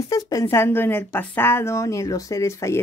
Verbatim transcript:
No estés pensando en el pasado ni en los seres fallecidos.